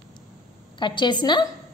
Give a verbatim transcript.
cut చేసిన